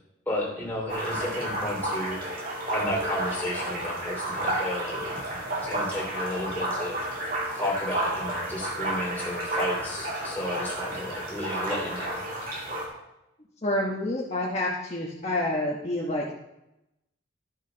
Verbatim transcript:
But, you know, it it's definitely important to have that conversation with that person that way. Like, it's gonna take you a little bit to talk about, you know, disagreements or fights. So I just wanted to, like, really let you know. For me, I have to uh be like